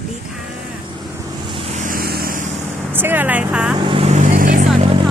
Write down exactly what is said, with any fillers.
ดีค่ะชื่ออะไรคะ